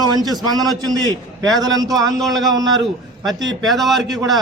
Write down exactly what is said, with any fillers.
మంచి స్పందన వచ్చింది. పేదలు ఎంతో ఆందోళనగా ఉన్నారు. ప్రతి పేదవారికి కూడా